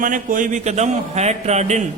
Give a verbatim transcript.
मैंने कोई भी कदम है ट्राडिन